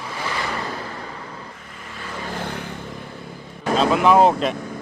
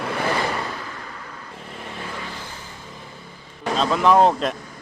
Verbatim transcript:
അപ്പം എന്നാൽ ഓക്കെ.